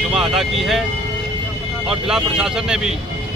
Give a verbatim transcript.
क्षमा अदा की है और जिला प्रशासन ने भी